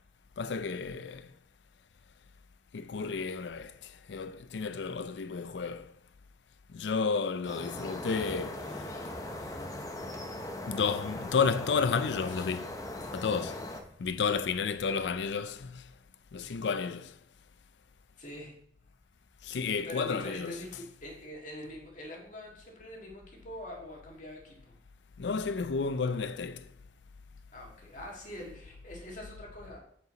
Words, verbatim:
Pasa que, que Curry es una bestia, tiene otro, otro tipo de juego. Yo lo disfruté dos, todos, los, todos los anillos los vi, a todos. Vi todas las finales, todos los anillos, los cinco anillos. Sí. Sí, eh, cuatro anillos. ¿En, en, el mismo, ¿Él ha jugado siempre en el mismo equipo o ha, o ha cambiado de equipo? No, siempre jugó en Golden State. Ah, ok. Ah, sí, es, esa es otra cosa.